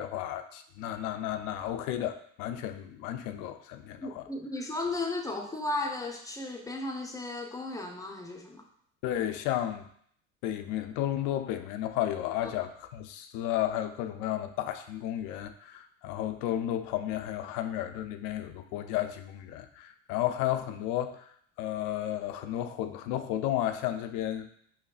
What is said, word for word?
的话，那那那那 OK 的，完全完全够三天的话。你你说的那种户外的是边上那些公园吗？还是什么？对，像北面多伦多北面的话，有阿贾克斯啊，还有各种各样的大型公园。然后多伦多旁边还有汉密尔顿那边有个国家级公园，然后还有很多呃很多活很多活动啊，像这边